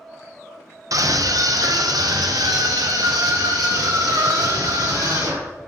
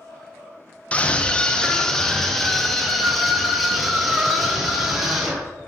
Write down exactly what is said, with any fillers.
(no speech)